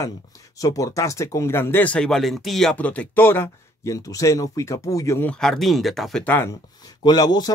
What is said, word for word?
Soportaste con grandeza y valentía protectora, y en tu seno fui capullo en un jardín de tafetán. Con la voz